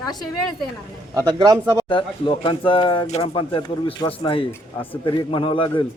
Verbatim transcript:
अशी वेळच येणार नाही. आता ग्रामसभा लोकांचा ग्रामपंचायतवर विश्वास नाही असं तरी एक म्हणावं लागेल.